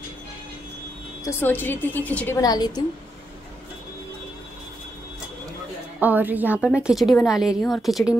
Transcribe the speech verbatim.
तो सोच रही थी कि खिचड़ी बना लेती हूँ, और यहाँ पर मैं खिचड़ी बना ले रही हूँ। और खिचड़ी में